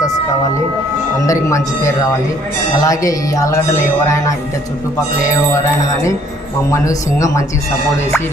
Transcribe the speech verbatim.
కావాలి, అందరికి మంచి పేరు రావాలి. అలాగే ఈ ఆలగడ్డలో ఎవరైనా ఇంత చుట్టుపక్కల ఎవరైనా కానీ మమ్మల్ని సింగం మంచిగా సపోర్ట్ చేసి